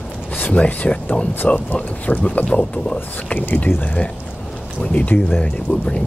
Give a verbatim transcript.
smash that thumbs up button for the both of us. Can you do that? When you do that, it will bring